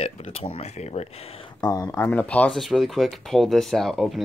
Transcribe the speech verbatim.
it, but it's one of my favorite. Um, I'm going to pause this really quick, pull this out, open it.